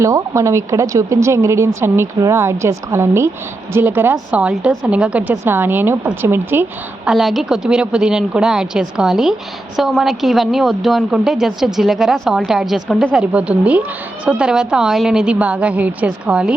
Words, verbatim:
లో మనం ఇక్కడ చూపించే ఇంగ్రీడియంట్స్ అన్నీ కూడా యాడ్ చేసుకోవాలండి. జీలకర్ర, సాల్ట్, సన్నగా కట్ చేసిన ఆనియన్, పచ్చిమిర్చి, అలాగే కొత్తిమీర, పుదీనాను కూడా యాడ్ చేసుకోవాలి. సో మనకి ఇవన్నీ వద్దు అనుకుంటే జస్ట్ జీలకర్ర, సాల్ట్ యాడ్ చేసుకుంటే సరిపోతుంది. సో తర్వాత ఆయిల్ అనేది బాగా హీట్ చేసుకోవాలి.